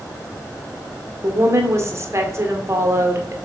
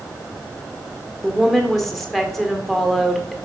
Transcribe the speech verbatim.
The woman was suspected and followed